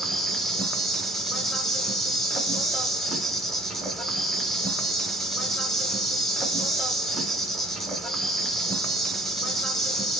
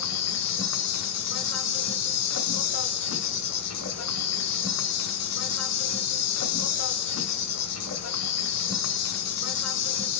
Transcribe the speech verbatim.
motor